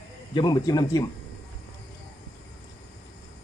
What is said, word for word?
เดี๋ยวมึงมาจิ้มน้ำจิ้ม